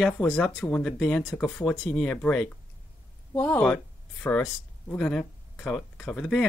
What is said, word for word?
Jeff was up to when the band took a fourteen-year break. Whoa. But first, we're going to co- cover the band.